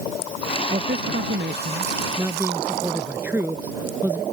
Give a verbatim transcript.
With this confirmation not being supported by truth was